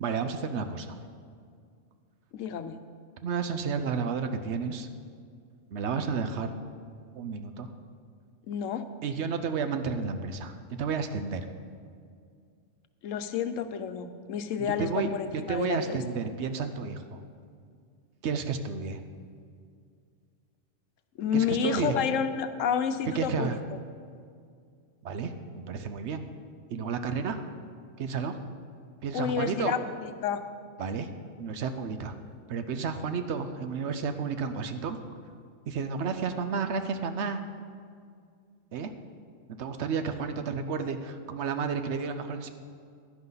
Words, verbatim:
Vale, vamos a hacer una cosa. Dígame. Tú me vas a enseñar la grabadora que tienes, me la vas a dejar un minuto No, y yo no te voy a mantener en la empresa, yo te voy a ascender. lo siento, pero no. Mis Yo te ideales van voy, por yo te encima de voy a la empresa. ascender, piensa en tu hijo. ¿Quieres que estudie? ¿Quieres que Mi hijo va a estudie? ir a un, a un ¿Qué quieres instituto que haga? público. Vale, me parece muy bien. ¿Y luego la carrera? Piénsalo. Piensa en Juanito. Universidad pública. Vale, universidad pública. Pero piensa en Juanito en una universidad pública en Washington, diciendo gracias mamá, gracias mamá. ¿Eh? ¿No te gustaría que Juanito te recuerde como la madre que le dio la mejor